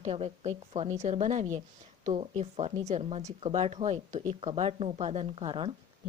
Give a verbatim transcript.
આપણે કંઈક ફર્નિચર બનાવીએ તો એ ફર્નિચરમાં જે કબાટ હોય તો એ કબાટનું ઉત્પાદન કારણ